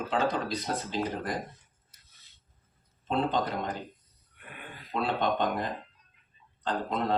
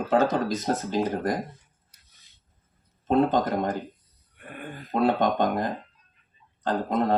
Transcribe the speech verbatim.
படத்தோட பிஸ்னஸ் அப்படிங்கிறது பொண்ணு பார்க்குற மாதிரி. பொண்ணை பார்ப்பாங்க, அந்த பொண்ணு